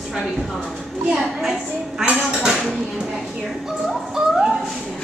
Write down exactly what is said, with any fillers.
Try to be calm. Yeah, I, I don't want your hand back here.